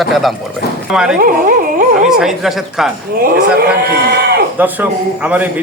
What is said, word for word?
টাকা দাম পড়বে। আমি সাইদ রাশেদ খান, এস আর খান টিভি। দর্শক, আমার এই